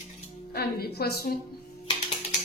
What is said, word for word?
Allez, les poissons.